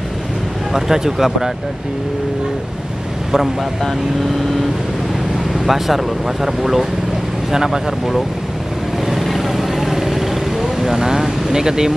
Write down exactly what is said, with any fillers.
Wardah juga berada di perempatan pasar lur, pasar Pulau. Di sana pasar Pulau. Di sana. Ini ke timur.